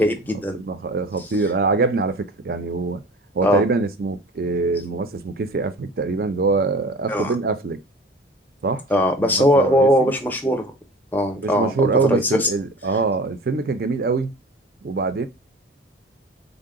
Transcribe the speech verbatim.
كئيب جدا. ده خ- خطير، انا عجبني على فكره يعني. هو هو اه تقريبا اسمه آه، الممثل اسمه كيسي افليك تقريبا، اللي هو اخو بن اه افليك، صح؟ اه بس هو الممثل هو هو الرئيسي. مش مشهور. اه مش اه هو مشهور قوي، البطل بس ال... الاساسي. ال... اه الفيلم كان جميل قوي. وبعدين